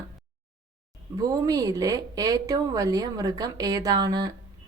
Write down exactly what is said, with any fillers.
ഭൂമിയിലെ ഏറ്റവും വലിയ മൃഗം ഏതാണ്?